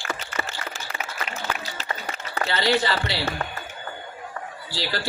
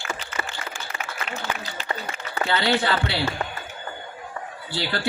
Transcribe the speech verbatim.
ત્યારે જ આપણે જે એકત્રીસ